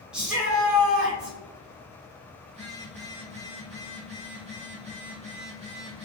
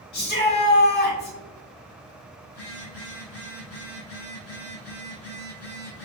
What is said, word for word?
Shit!